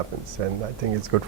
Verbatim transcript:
happens, and I think it's good